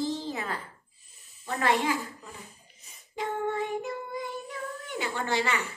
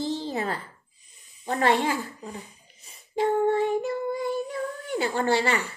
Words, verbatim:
นี่นะว่ะอ่อนหน่อยฮะอ่อนหน่อยน้อยน้อยน้อยนะอ่อนหน่อยมา